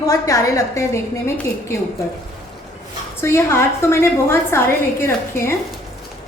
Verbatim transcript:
बहुत प्यारे लगते हैं देखने में केक के ऊपर। सो ये हार्ट तो मैंने बहुत सारे लेके रखे हैं।